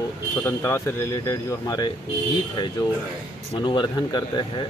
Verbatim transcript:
स्वतंत्रता से रिलेटेड जो हमारे गीत है जो मनोवर्धन करते हैं